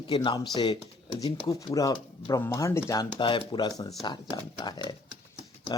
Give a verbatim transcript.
के नाम से जिनको पूरा ब्रह्मांड जानता है, पूरा संसार जानता है।